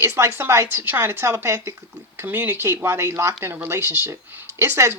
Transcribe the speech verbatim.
it's like somebody t- trying to telepathically communicate while they locked in a relationship. It says